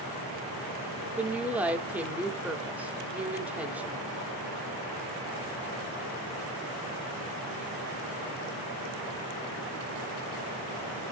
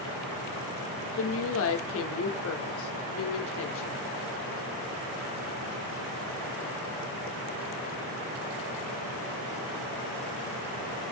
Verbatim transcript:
The new life came new purpose, new intention.